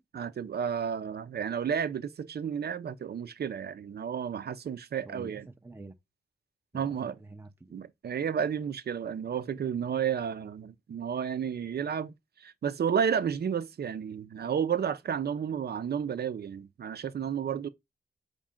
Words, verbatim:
هتبقى يعني لو لعب لسه تشيزني لعب هتبقى مشكلة، يعني ان هو حاسه مش فايق هو قوي يعني. للاسف قال هيلعب، هم للاسف قال هيلعب كتير. هي بقى دي المشكلة بقى، ان هو فكرة ان هو ي... ان هو يعني يلعب. بس والله لا مش دي بس، يعني هو برضه على فكرة عندهم هم عندهم بلاوي، يعني انا شايف ان هم برضه